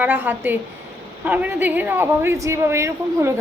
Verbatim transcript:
সারা হাতে। আমি না দেখে না অবাক হয়ে যেভাবে এরকম হলো।